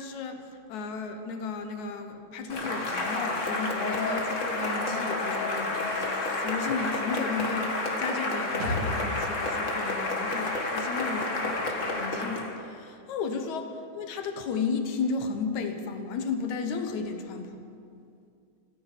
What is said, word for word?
是呃那个那个派出所的朋友，就是我应该去对方记忆，就是是你很久没有在这里待过，是那种那我就说，因为他的口音一听就很北方，完全不带任何一点川普。